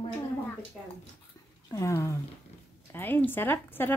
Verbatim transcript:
Ah, kain, sarap, sarap.